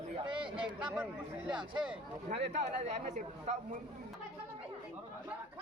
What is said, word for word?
এক নাম্বার বুঝলি আছে না রে তাহলে আমি সে তাও